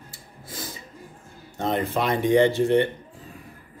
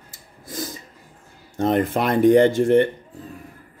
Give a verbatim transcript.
Now you find the edge of it.